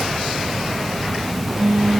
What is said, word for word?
(no speech)